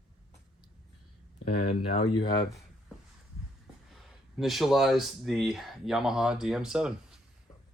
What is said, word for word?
And now you have initialized the Yamaha D M seven.